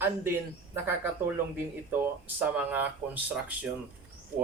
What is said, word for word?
and then nakakatulong din ito sa mga construction